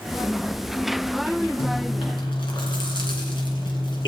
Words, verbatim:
(no speech)